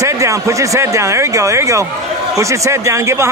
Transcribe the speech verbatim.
Head down, push his head down. There you go, there you go. Push his head down, get behind.